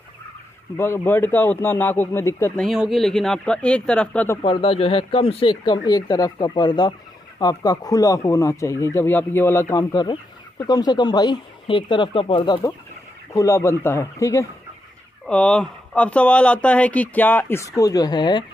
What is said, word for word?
Bird का उतना नाक उक में दिक्कत नहीं होगी, लेकिन आपका एक तरफ का तो पर्दा जो है कम से कम एक तरफ का पर्दा आपका खुला होना चाहिए। जब आप ये वाला काम कर रहे हैं तो कम से कम भाई एक तरफ का पर्दा तो खुला बनता है, ठीक है। अब सवाल आता है कि क्या इसको जो है